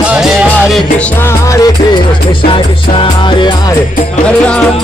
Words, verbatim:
Hare Hare Krishna Hare Krishna Krishna Krishna Hare Hare Hare Ram